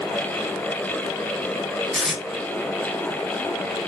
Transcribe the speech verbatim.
(no speech)